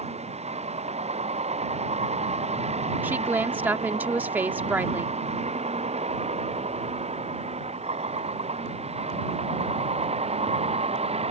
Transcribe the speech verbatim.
She glanced up into his face brightly.